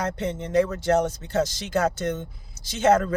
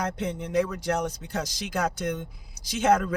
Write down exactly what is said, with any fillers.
my opinion, they were jealous because she got to, she had a